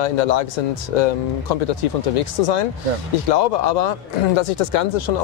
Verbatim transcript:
in der Lage sind, ähm, kompetitiv unterwegs zu sein. Ja. Ich glaube aber, dass sich das Ganze schon